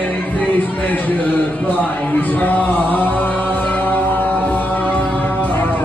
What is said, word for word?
Is measured by his heart.